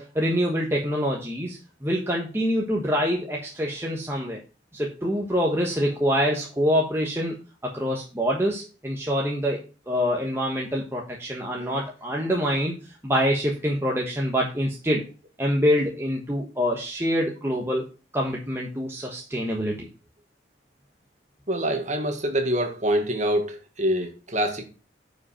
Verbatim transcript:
renewable technologies will continue to drive extraction somewhere. So, true progress requires cooperation across borders, ensuring the uh, environmental protection are not undermined by shifting production but instead embedded into a shared global commitment to sustainability. Well, I, I must say that you are pointing out a classic